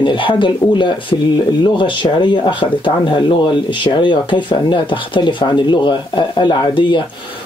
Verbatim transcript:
الحاجة الأولى في اللغة الشعرية أخذت عنها اللغة الشعرية وكيف أنها تختلف عن اللغة العادية،